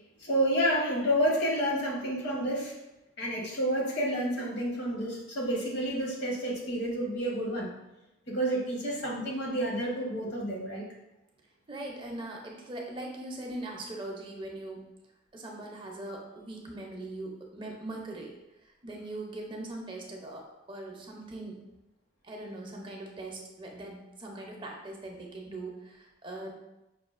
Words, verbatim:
So yeah, introverts can learn something from this, and extroverts can learn something from this. So basically, this test experience would be a good one because it teaches something or the other to both of them, right? Right, and uh, it's li- like you said in astrology, when you someone has a weak memory, you mem- Mercury, then you give them some test uh, or something. I don't know, some kind of test wh- that some kind of practice that they can do. Uh,